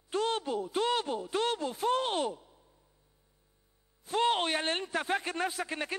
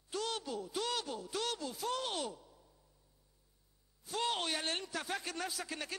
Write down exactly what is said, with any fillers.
توبوا توبوا توبوا فوقوا فوقوا يا اللي انت فاكر نفسك انك